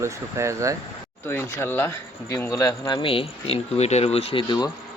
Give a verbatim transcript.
শুকায় যায়। তো ইনশাল্লাহ ডিমগুলো এখন আমি ইনকিউবেটরে বসিয়ে দেবো।